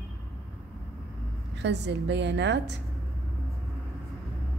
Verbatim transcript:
خزن بيانات،